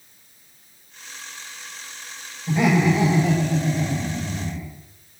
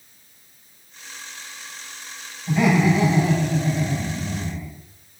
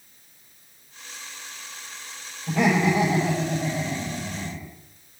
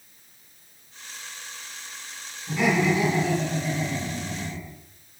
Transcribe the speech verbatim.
(no speech)